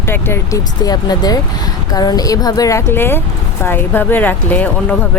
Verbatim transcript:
একটা টিপস দিই আপনাদের, কারণ এভাবে রাখলে বা এভাবে রাখলে অন্যভাবে